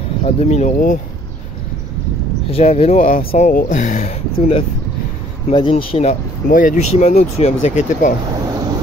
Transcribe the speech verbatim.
à deux mille euros. J'ai un vélo à cent euros, tout neuf, Made in China. Bon, il y a du Shimano dessus, hein, vous inquiétez pas.